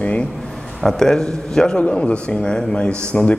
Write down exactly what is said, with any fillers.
Sim, até já jogamos assim, né? Mas não